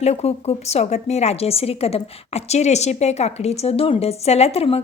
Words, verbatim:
आपलं खूप खूप स्वागत. मी राजश्री कदम. आजची रेसिपी आहे काकडीचं धोंड. चला तर मग